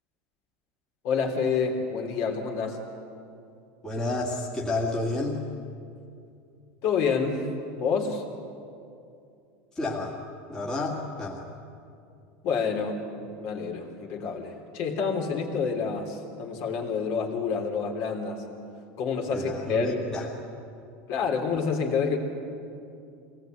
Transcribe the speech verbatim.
Hola Fede, buen día, ¿cómo andás? Buenas, ¿qué tal? ¿Todo bien? ¿Todo bien? ¿Vos? Flama, la verdad, flama. Bueno, me alegro, impecable. Che, estábamos en esto de las, estamos hablando de drogas duras, drogas blandas, cómo nos De hacen la creer, ruleta. claro, cómo nos hacen creer que